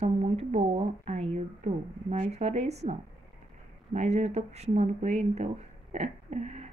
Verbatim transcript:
são muito boas, aí eu dou. Mas fora isso, não. Mas eu já tô acostumando com ele, então